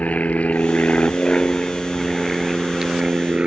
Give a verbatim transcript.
(no speech)